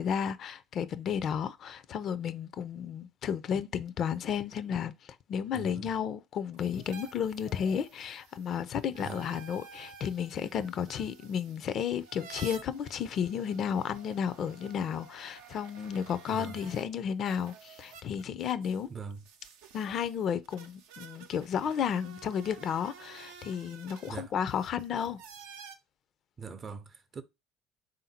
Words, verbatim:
ra cái vấn đề đó, xong rồi mình cùng thử lên tính toán xem xem là nếu mà lấy nhau cùng với cái mức lương như thế mà xác định là ở Hà Nội thì mình sẽ cần có chi mình sẽ kiểu chia các mức chi phí như thế nào, ăn như nào, ở như nào, xong nếu có con thì sẽ như thế nào. Thì chị nghĩ là nếu vâng. là hai người cùng kiểu rõ ràng trong cái việc đó thì nó cũng không Dạ, quá khó khăn đâu. dạ vâng. Tức